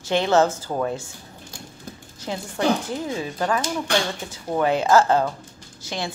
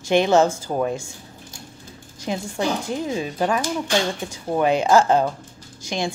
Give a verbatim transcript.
Jay loves toys. Shan's just like, dude, but I want to play with the toy. Uh-oh. Shan's